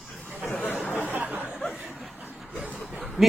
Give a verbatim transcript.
นี่